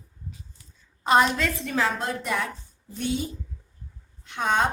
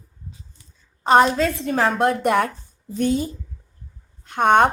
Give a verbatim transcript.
Always remember that we have